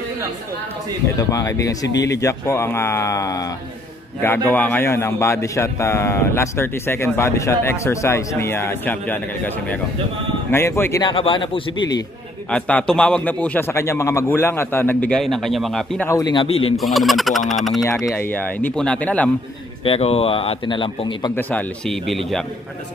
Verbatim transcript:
Ito mga kaibigan, si Billy Jack po ang uh, gagawa ngayon ng body shot, uh, last thirty second body shot exercise ni uh, Champ John Casimero. Ngayon po, kinakabahan na po si Billy at uh, tumawag na po siya sa kanyang mga magulang at uh, nagbigay ng kanyang mga pinakahuling habilin. Kung ano man po ang uh, mangyayari ay uh, hindi po natin alam, pero uh, atin na lang pong ipagdasal si Billy Jack.